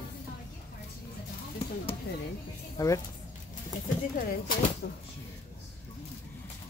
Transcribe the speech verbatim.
Estos son diferentes. A ver. Este es diferente esto.